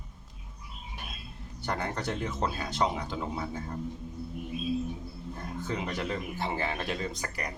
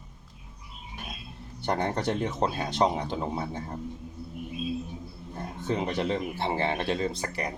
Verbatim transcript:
จากนั้นก็จะเลือกค้นหาช่องอัตโนมัตินะครับเครื่องก็จะเริ่มทำงานก็จะเริ่มสแกน